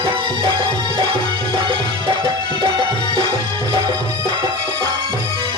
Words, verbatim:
(no speech)